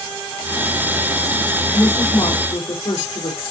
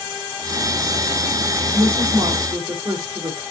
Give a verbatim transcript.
Muitos mortos was the first to explain.